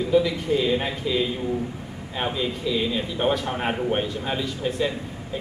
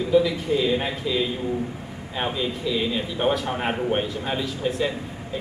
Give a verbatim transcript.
ตัวนี้ K นะ K U L A K เนี่ยที่แปลว่าชาวนารวยใช่ไหม rich peasant